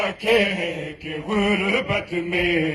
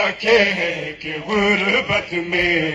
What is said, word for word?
के गुर्बत में